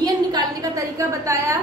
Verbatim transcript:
निकालने का तरीका बताया।